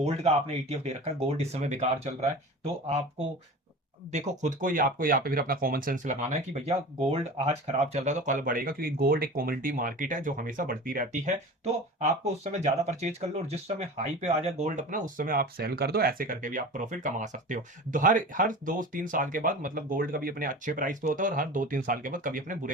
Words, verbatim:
Gold का आपने ETF ले रखा है, गोल्ड इस समय बेकार चल रहा है, तो आपको देखो खुद को ही आपको यहाँ पे फिर अपना कॉमन सेंस लगाना है कि भैया गोल्ड आज खराब चल रहा है तो कल बढ़ेगा, क्योंकि गोल्ड एक कमोडिटी मार्केट है जो हमेशा बढ़ती रहती है। तो आपको उस समय ज्यादा परचेज कर लो और जिस समय हाई पे आ जाए गोल्ड अपना उस समय आप सेल कर दो, ऐसे करके भी आप प्रॉफिट कमा सकते हो। हर हर दो तीन साल के बाद मतलब गोल्ड का भी अपने अच्छे प्राइस पे होता है और हर दो तीन साल के बाद कभी अपने बुरे